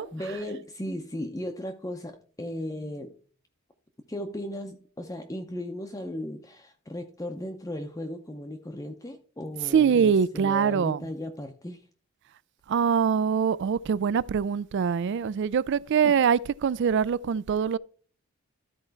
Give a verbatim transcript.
Ven, sí, sí. Y otra cosa, eh, ¿qué opinas? O sea, ¿incluimos al rector dentro del juego común y corriente o Sí, les le da un claro. detalle aparte? Oh, oh, qué buena pregunta, ¿eh? O sea, yo creo que hay que considerarlo con todos los